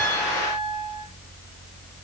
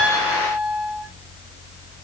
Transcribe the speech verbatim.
(no speech)